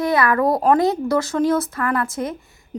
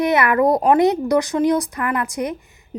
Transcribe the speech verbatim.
আরও অনেক দর্শনীয় স্থান আছে